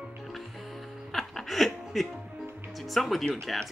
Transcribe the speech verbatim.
Dude, something with you and cats.